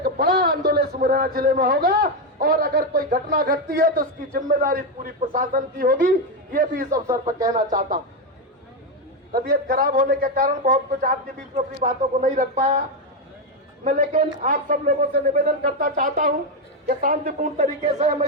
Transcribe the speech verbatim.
एक बड़ा आंदोलन इस मुरैना जिले में होगा और अगर कोई घटना घटती है तो उसकी जिम्मेदारी पूरी प्रशासन की होगी, ये भी इस अवसर पर कहना चाहता हूँ। तबीयत खराब होने के कारण बहुत कुछ आपके बीच में अपनी बातों को नहीं रख पाया मैं, लेकिन आप सब लोगों से निवेदन करता चाहता हूँ कि शांतिपूर्ण तरीके से हम